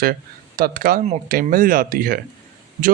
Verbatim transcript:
तत्काल मुक्ति मिल जाती है। जो